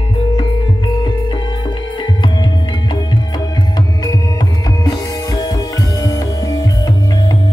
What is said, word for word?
(no speech)